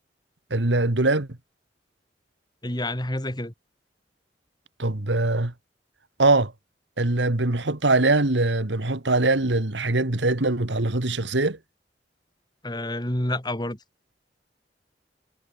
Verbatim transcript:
الدولاب. يعني حاجة زي كده. طب اه آه، اللي بنحط عليها اللي بنحط عليها ال- الحاجات بتاعتنا، المتعلقات الشخصية. آه لا برضه.